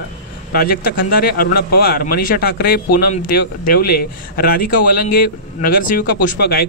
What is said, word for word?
प्राजक्ता खंदारे, अरुणा पवार, मनीषा ठाकरे, पूनम देव देवले, राधिका वलंगे, नगरसेविका पुष्पा गायकवाड